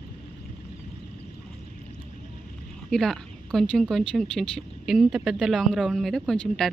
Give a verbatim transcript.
ఇలా కొంచెం కొంచెం చిన్న ఇంత పెద్ద లాంగ్ రౌండ్ మీద కొంచెం టర్న్